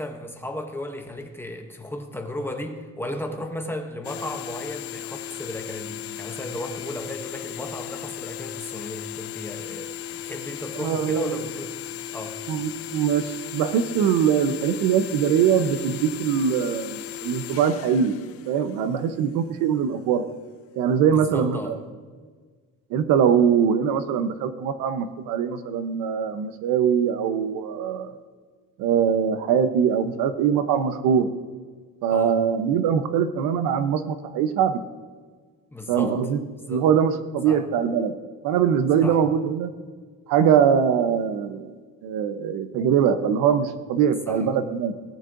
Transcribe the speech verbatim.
من اصحابك هو اللي يخليك ت- تخوض التجربه دي، ولا انت هتروح مثلا لمطعم معين خاص بالاكلات دي؟ يعني مثلا لو رحت مول او كده يقول لك المطعم ده خاص بالاكلات السوريه التركيه، تحب انت تروحه كده ولا ممكن؟ اه. م- مش بحس ال- الحاجات اللي هي التجارية بتديك ال- الانطباع الحقيقي، فاهم؟ بحس ان يكون في شيء من الافوار، يعني زي مثلا بالظبط اه. انت لو هنا مثلا دخلت مطعم مكتوب عليه مثلا آه، مشاوي او آه، حياتي او مش عارف ايه، مطعم مشهور، اه فبيبقى مختلف تماما عن مصمت صحي شعبي، فاهم بالظبط قصدي؟ وهو بالظبط. ده مش الطبيعي صح. بتاع البلد. فانا بالنسبه لي ده صح. موجود هنا حاجه آه، تجربه، فاللي هو مش الطبيعي بتاع صح. البلد هناك.